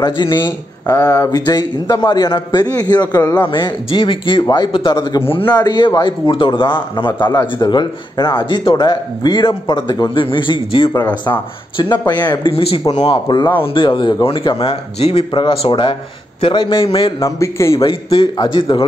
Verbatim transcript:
ரஜினி, விஜய் இந்த மாதிரியான பெரிய ஹீரோக்கள் எல்லாமே ஜிவிக்கு வாய்ப்பு தரதுக்கு முன்னாடியே வாய்ப்பு கொடுத்தவர் தான் நம்ம தல அஜித் அவர்கள். ஏன்னா அஜித்தோட வீரம் படத்துக்கு வந்து மியூசிக் ஜிவி பிரகாஷ் தான். சின்ன பையன் எப்படி மியூசிக் பண்ணுவான் அப்படிலாம் வந்து அது கவனிக்காமல் ஜிவி பிரகாஷோட திறமை மேல் நம்பிக்கை வைத்து அஜித் அவர்கள்